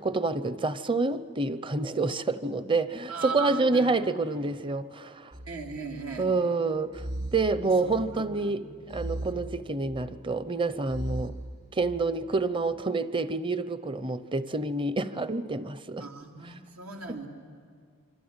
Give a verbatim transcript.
言葉で言うと雑草よっていう感じでおっしゃるので、そこら中に生えてくるんですよ。ええええええ。うん。で、もう本当にあのこの時期になると皆さんあの県道に車を止めてビニール袋を持って積みに歩いてます。ああ、そうなの。